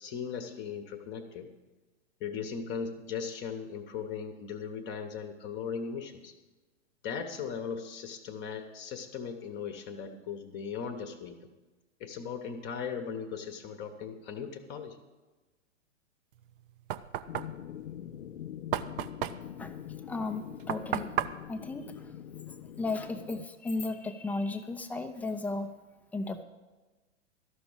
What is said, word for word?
seamlessly interconnected, reducing congestion, improving delivery times, and lowering emissions. That's a level of systema- systemic innovation that goes beyond just vehicle. It's about entire urban ecosystem adopting a new technology. Um, totally. I think like if, if in the technological side there's a